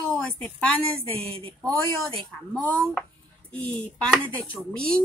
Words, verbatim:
Este, panes de, de pollo, de jamón y panes de chomín.